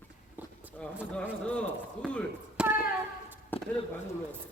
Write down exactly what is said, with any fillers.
자, 한 번 더, 하나 더. 둘. 체력 많이 올라왔어.